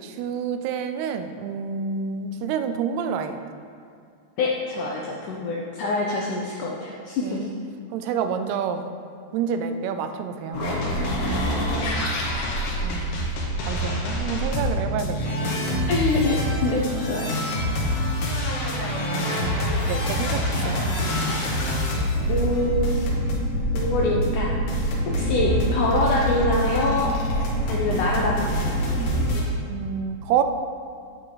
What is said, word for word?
주제는 음, 주제는 동물로 알겠다. 네, 저 알죠. 동물. 잘 자신 있을 것 같아요. 음. 그럼 제가 먼저 문제 낼게요. 맞춰보세요. 잠시만요. 한번 생각을 해봐야 되겠네요. 네, 좋아요. 네, 저 생각했어요. 음, 동물이니까 혹시 걸어 다니나요? 아니면 날아다니나요? 음, 걸?